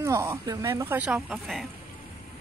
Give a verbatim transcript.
หรอหรือแม่ไม่ค่อยชอบกาแฟ